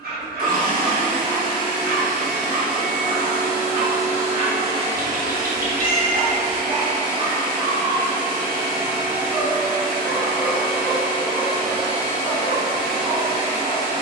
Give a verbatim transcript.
(no speech)